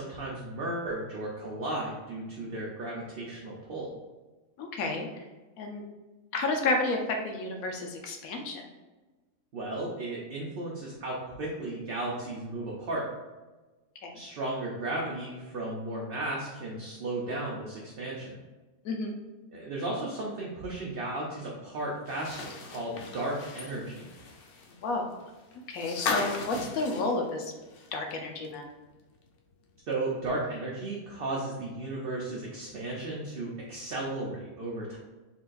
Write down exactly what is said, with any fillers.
sometimes merge or collide due to their gravitational pull. Okay. And how does gravity affect the universe's expansion? Well, it influences how quickly galaxies move apart. Okay. Stronger gravity from more mass can slow down this expansion. Hmm. Uh, There's also something pushing galaxies apart faster called dark energy. Whoa. Okay. So what's the role of this dark energy then? So, dark energy causes the universe's expansion to accelerate over time.